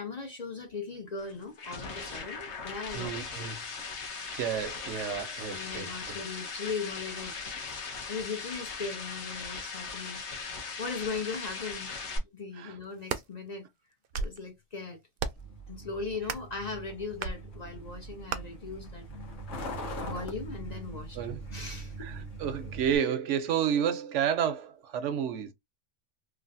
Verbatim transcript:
Camera shows that little girl, no? All of a sudden. Yeah, I know. Mm-hmm. Yeah, yeah, yes, yes, yes. Literally, I was literally scared when I was what's happening. What is going to happen the you know next minute? I was like scared. And slowly, you know, I have reduced that while watching. I have reduced that volume and then watched. Well, okay, okay. So you were scared of horror movies.